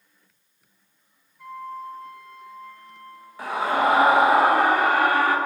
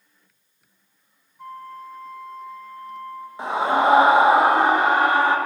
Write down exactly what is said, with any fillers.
(no speech)